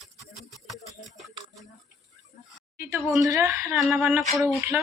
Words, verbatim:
এই তো বন্ধুরা রান্না বান্না করে উঠলাম।